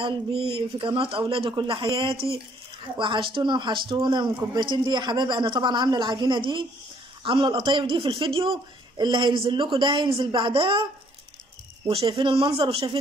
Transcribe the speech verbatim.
قلبي في قناه اولاد كل حياتي، وحشتونا وحشتونا من كوبايتين دي يا حبايبي. انا طبعا عامله العجينه دي، عامله القطايف دي في الفيديو اللي هينزل لكم ده، هينزل بعدها، وشايفين المنظر وشايفين